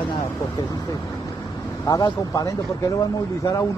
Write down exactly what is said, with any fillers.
Porque, haga el comparendo, porque lo van a movilizar a uno.